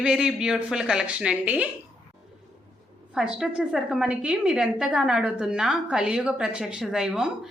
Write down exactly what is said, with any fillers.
Very beautiful collection అండి. First వచ్చేసరికి మనకి మీరు ఎంతగానో అడుగుతున్న కలియుగ ప్రత్యక్ష దైవం